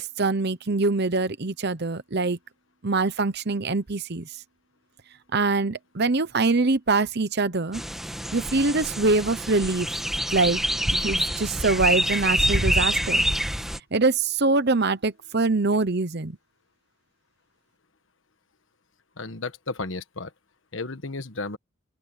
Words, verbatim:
on making you mirror each other like malfunctioning N P Cs. And when you finally pass each other, you feel this wave of relief, like you've just survived a natural disaster. It is so dramatic for no reason. And that's the funniest part. Everything is dramatic